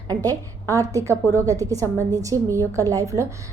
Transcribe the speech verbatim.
అంటే ఆర్థిక పురోగతికి సంబంధించి మీ యొక్క లైఫ్లో